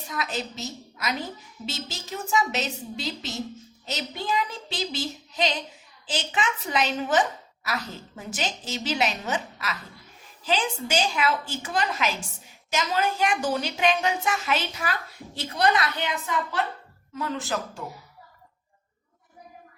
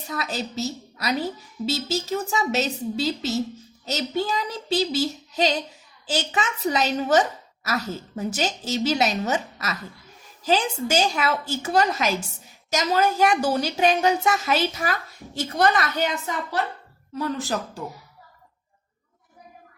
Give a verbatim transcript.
हा A P आणि बी P क्यूचा base B P, A P आणि पी बी हे एकाच लाईनवर आहे, म्हणजे ए बी लाईनवर आहे. Hence they have equal heights. त्यामुळे ह्या दोन्ही ट्रायंगलचा हाईट हा इक्वल आहे असं आपण म्हणू शकतो.